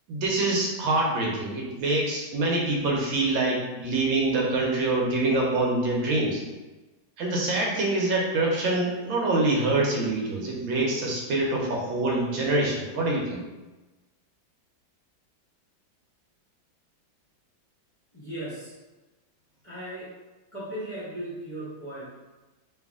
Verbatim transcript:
This is heartbreaking. It makes many people feel like leaving the country or giving up on their dreams. And the sad thing is that corruption not only hurts individuals, it breaks the spirit of a whole generation. What do you think? Yes, I completely agree with your point.